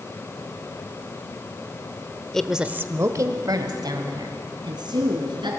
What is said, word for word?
It was a smoking furnace down there, and soon that